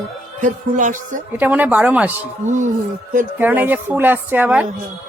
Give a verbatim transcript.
ফের ফুল আসছে, এটা মনে হয় বারো মাসি। হুম হুম, কারণ এই যে ফুল আসছে আবার।